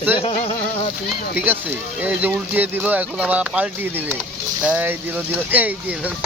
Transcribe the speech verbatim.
ঠিক আছে, এই যে উল্টিয়ে দিল, এখন আবার পাল্টিয়ে দিবে। এই দিল দিল এই দিয়ে